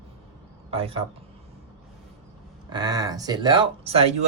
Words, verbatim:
ไปครับอ่าเสร็จแล้วใส่ ยู